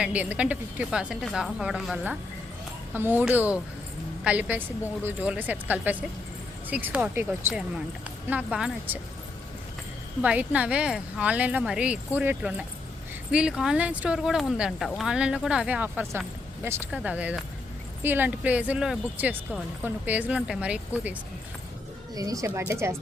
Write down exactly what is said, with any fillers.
అండి, ఎందుకంటే fifty percentage of అవ్వడం వల్ల మూడు కలిపేసి మూడు జ్యువెలరీ సెట్స్ కలిపేసి సిక్స్ ఫార్టీకి వచ్చాయి అనమాట. నాకు బాగా నచ్చాయి. బయటనవే ఆన్లైన్లో మరీ ఎక్కువ రేట్లు ఉన్నాయి. వీళ్ళకి ఆన్లైన్ స్టోర్ కూడా ఉందంట, ఆన్లైన్లో కూడా అవే ఆఫర్స్ అంట. బెస్ట్ కదా అదేదో. ఇలాంటి ప్లేసుల్లో బుక్ చేసుకోవాలి. కొన్ని ప్లేసులు ఉంటాయి మరి ఎక్కువ తీసుకుంటారు. లేనిషా బర్త్డే చేస్తాను.